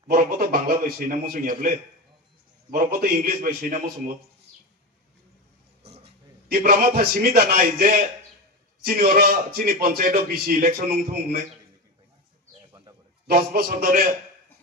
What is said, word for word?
borok to Bangla bai sina musung ya ble borok to English bai sina musung di prama tha simida nai je chini ora chini panchayat B C election nung thung ne দশ বছর ধরে